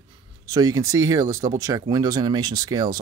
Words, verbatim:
So you can see here, let's double check Windows animation scales.